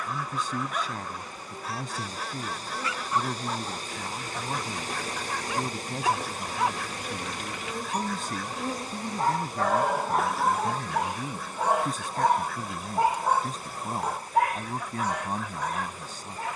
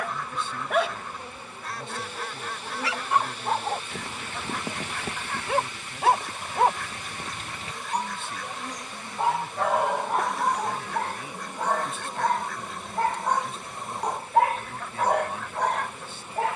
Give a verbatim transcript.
Unperceived shadow that caused him to feel whatever you got there, or the presence of a heart that you were there. So you see, he would have been very good to suspect him truly not, just as well. I looked in upon him while he slept.